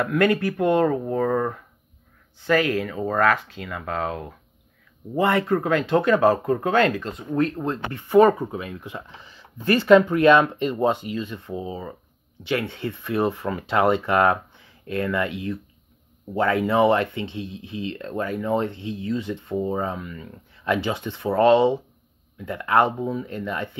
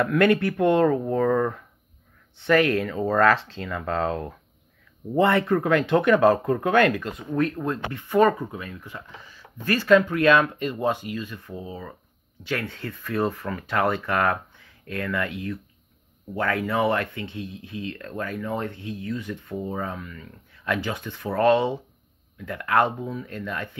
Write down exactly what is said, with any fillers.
Many people were saying or asking about why Kurt Cobain, talking about Kurt Cobain, because we, we before Kurt Cobain, because this kind of preamp, it was used for James Hetfield from Metallica, and uh, you, what I know, I think he, he what I know is he used it for um, And Justice for All, that album, and I think